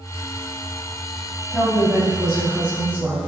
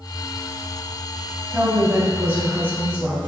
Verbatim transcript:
Tell her that it was her husband's wife.